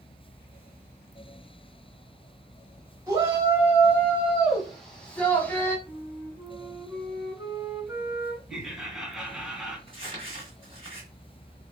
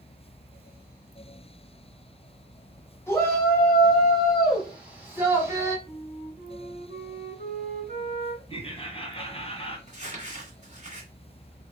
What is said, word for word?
Woo! So good.